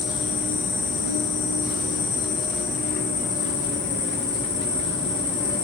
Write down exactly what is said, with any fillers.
(no speech)